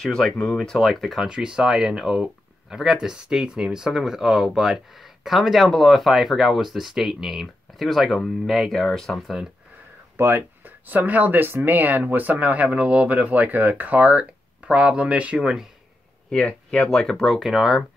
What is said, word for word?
she was like moving to like the countryside and oh, I forgot the state's name. It's something with O, but comment down below if I forgot what was the state name. I think it was like Omega or something. But somehow this man was somehow having a little bit of like a car problem issue and he, he had like a broken arm.